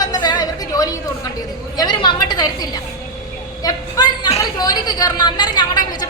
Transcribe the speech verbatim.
വേണം ഇവർക്ക് ജോലി ചെയ്ത് കൊടുക്കേണ്ടത്. ഇവർ മമ്മട്ട് തരത്തില്ല. എപ്പോഴും ഞങ്ങൾ ജോലിക്ക് കയറണം, അന്നേരം ഞങ്ങളുടെ വിളിച്ച